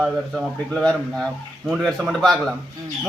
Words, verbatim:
ஆறு வருஷம் அப்படிக்குள்ள வரும். மூன்று வருஷம் மட்டும் பார்க்கலாம்.